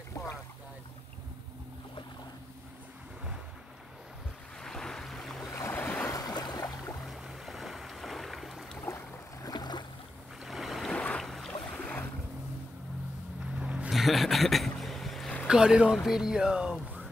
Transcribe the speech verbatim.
for us, guys. Got it on video.